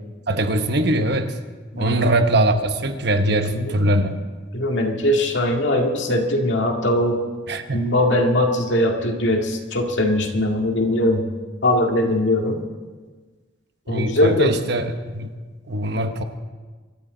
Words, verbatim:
Kategorisine giriyor, evet. Onun Ha, rap'le alakası yok ki veya diğer türlerle. bilmiyorum, Melike Şahin'i ayıp hissettim ya. Hatta o Mabel Matiz'le yaptığı düet çok sevmiştim ben onu, dinliyorum. Hala bile dinliyorum. E, Oğlum güzel kanka de işte bunlar pop